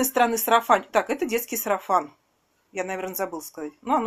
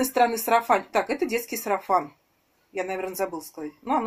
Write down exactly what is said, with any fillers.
стороны сарафан. Так, это детский сарафан. Я, наверное, забыла сказать. Ну, оно